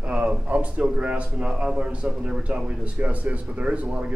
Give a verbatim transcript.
Uh, I'm still grasping. I, I learn something every time we discuss this, but there is a lot of good